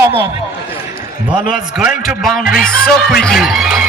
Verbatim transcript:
Ball was going to boundary so quickly.